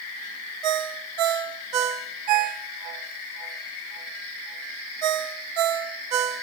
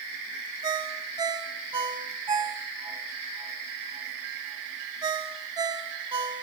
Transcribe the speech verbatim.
(no speech)